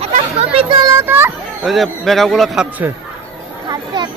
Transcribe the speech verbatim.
একটা ছবি তোলো তো। ওই যে বেকাগুলো খাচ্ছে।